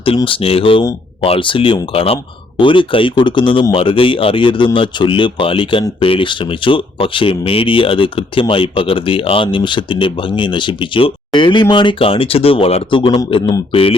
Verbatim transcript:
ത്തിലും സ്നേഹവും വാത്സല്യവും കാണാം. ഒരു കൈ കൊടുക്കുന്നതും മറുകൈ അറിയരുതെന്ന ചൊല്ല് പാലിക്കാൻ പേളി ശ്രമിച്ചു. പക്ഷേ മേരിയെ അത് കൃത്യമായി പകർത്തി ആ നിമിഷത്തിന്റെ ഭംഗി നശിപ്പിച്ചു. പേളിമാണി കാണിച്ചത് വളർത്തുഗുണം എന്നും പേളി